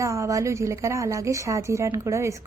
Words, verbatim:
ఆవాలు జీలకర్ర అలాగే షాజీరాని కూడా వేసుకోవాలి.